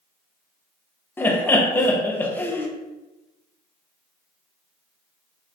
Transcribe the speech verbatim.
(no speech)